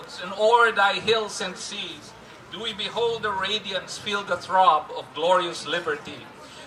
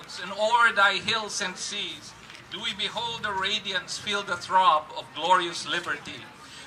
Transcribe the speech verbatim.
And o'er thy hills and seas do we behold the radiance, feel the throb of glorious liberty.